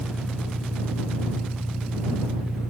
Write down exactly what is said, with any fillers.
(no speech)